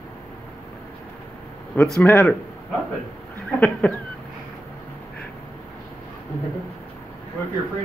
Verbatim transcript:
What's the matter? Nothing. What if you're afraid?